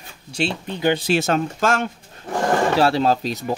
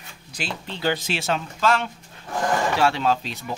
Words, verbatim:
J P Garcia Sampang. Ito yung ating mga Facebook.